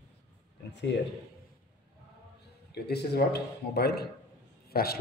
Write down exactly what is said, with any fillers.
You can see here. Okay, this is what mobile flash light.